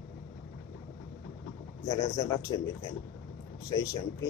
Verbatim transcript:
Zaraz zobaczymy ten sześćdziesiąt pięć.